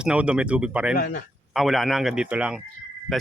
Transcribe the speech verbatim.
na, may tubig pa rin. Wala na. Ah, wala na, hanggang dito lang.